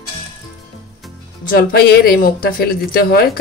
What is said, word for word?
জলপাইয়ের এই মুখটা ফেলে দিতে হয়